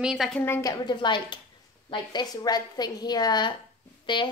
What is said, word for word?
It means I can then get rid of like, like this red thing here, this,